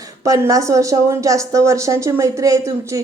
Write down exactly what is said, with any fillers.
पन्नास वर्षाहून जास्त वर्षांची मैत्री आहे तुमची.